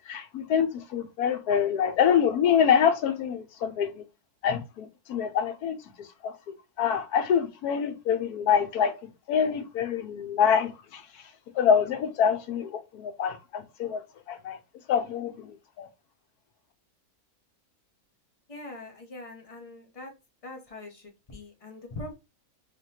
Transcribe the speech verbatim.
You tend to feel very, very light. I don't know. Me, when I have something with somebody and it's been eating up and I tend to discuss it, ah, I feel very, very light, like very, very light because I was able to actually open up and, and say what's in my mind instead of holding it on. Yeah, yeah, and, and that's that's how it should be. And the problem